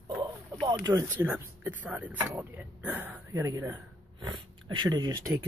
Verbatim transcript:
Oh, the ball joint's in, it's not installed yet. I gotta get a, I should have just taken